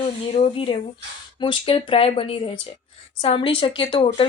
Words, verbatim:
નિરોગી રહેવું મુશ્કેલ પ્રાય બની રહે છે. સાંભળી શકીએ તો હોટલ